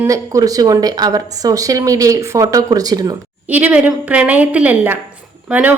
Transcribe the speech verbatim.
എന്ന് കുറിച്ചുകൊണ്ട് അവർ സോഷ്യൽ മീഡിയയിൽ ഫോട്ടോ കുറിച്ചിരുന്നു. ഇരുവരും പ്രണയത്തിലല്ല, മനോഹര